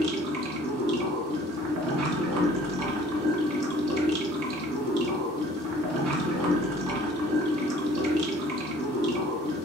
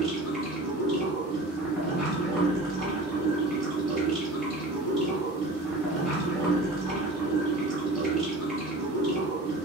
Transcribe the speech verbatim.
(no speech)